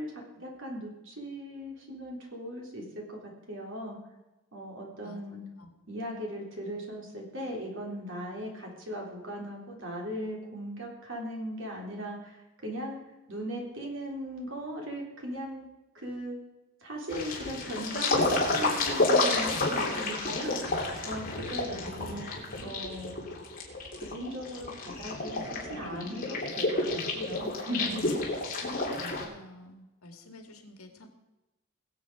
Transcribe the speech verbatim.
자 약간 놓치시면 좋을 수 있을 것 같아요. 어 어떤 맞아요. 이야기를 들으셨을 때 이건 나의 가치와 무관하고 나를 공격하는 게 아니라 그냥 눈에 띄는 거를 그냥 그 사실을 그냥 전달해 주시는 느낌이 있으니까요. 어 그걸 너무 어 개인적으로 받아들이시지 않으셔도 될 것 같아요. 맞아요. 말씀해 주신 게 참